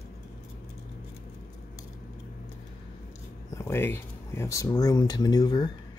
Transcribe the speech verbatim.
That way we have some room to maneuver